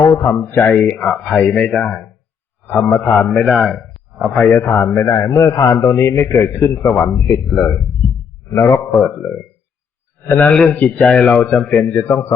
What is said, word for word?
เขาทำใจอภัยไม่ได้ธรรมทานไม่ได้อภัยทานไม่ได้เมื่อทานตัวนี้ไม่เกิดขึ้นสวรรค์ปิดเลยนรกเปิดเลยฉะนั้นเรื่องจิตใจเราจำเป็นจะต้อง